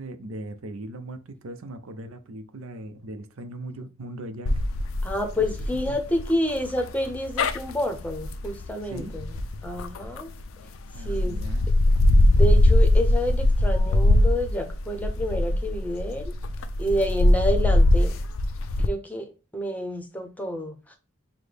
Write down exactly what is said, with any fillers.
de, de pedir los muertos y todo eso, me acordé de la película de, del extraño mundo de Jack. Ah, pues fíjate que esa peli es de Tim Burton, justamente. ¿Sí? Ajá. Sí, es, de hecho, esa del extraño mundo de Jack fue la primera que vi de él, y de ahí en adelante creo que me he visto todo.